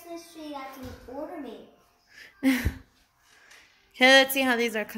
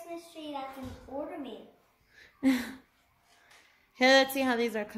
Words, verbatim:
Straight out to order me. Okay, let's see how these are.